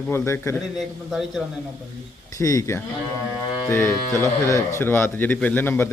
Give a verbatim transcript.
ਬੋਲਦੇ ਕਰੀ ਜਿਹੜੀ ਇੱਕ ਪੰਤਾਲੀ ਚੁਰਾਨਵੇਂ ਨੰਬਰ ਜੀ। ਠੀਕ ਹੈ ਤੇ ਚਲੋ ਫਿਰ ਸ਼ੁਰੂਆਤ ਜਿਹੜੀ ਪਹਿਲੇ ਨੰਬਰ